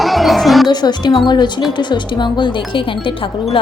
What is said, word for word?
খুব সুন্দর ষষ্ঠী মঙ্গল হয়েছিল, একটু ষষ্ঠী মঙ্গল দেখে এখানটায় ঠাকুরগুলো